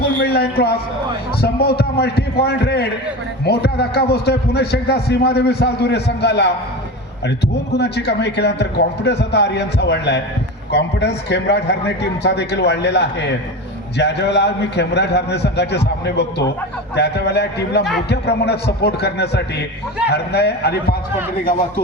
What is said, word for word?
Mid line cross संभवता multi point red. मोठा धक्का बसतोय पुन्हा एकदा सीमादेवी सालदुरे संघाला आणि दोन गुणांची कमाई केल्यानंतर कॉन्फिडन्स आता आर्यनचा वाढलाय. कॉन्फिडन्स खेमराज हरणे टीमचा देखील वाढलेला आहे. ज्या ज्या वेळेला मी खेमराज हरणे संघाचे सामने बघतो त्या त्या वेळेला टीमला मोठ्या प्रमाणात सपोर्ट करण्यासाठी हरणे आणि पाच पंढरी गावातून